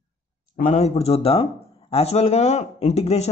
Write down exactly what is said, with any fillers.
మనం ఇప్పుడు చూద్దాం. యాక్చువల్గా ఇంటిగ్రేషన్